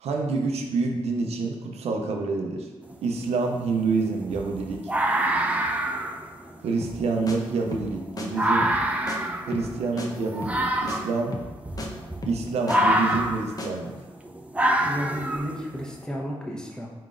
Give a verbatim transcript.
Hangi üç büyük din için kutsal kabul edilir? İslam, Hinduizm, Yahudilik. Hristiyanlık, Yahudilik. Budizm, Hristiyanlık, Yahudilik. İslam, İslam, Budizm, Hristiyanlık. Yahudilik, Hristiyanlık ve İslam.